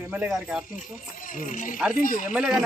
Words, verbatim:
MLA గారికి అర్థించు అర్థించు MLA గారి